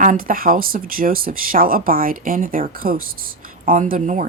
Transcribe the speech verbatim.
and the house of Joseph shall abide in their coasts on the north,